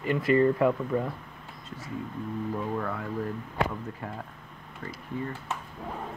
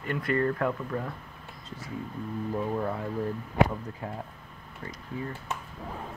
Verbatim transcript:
inferior palpebra, which is the lower eyelid of the cat, right here.